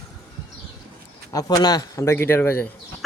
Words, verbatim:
আপু না আমরা গিটার বাজাই।